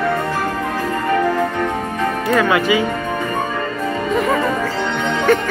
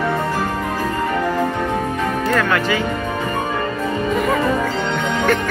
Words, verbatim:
Yeah, Martin.